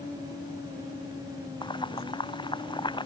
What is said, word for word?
(no speech)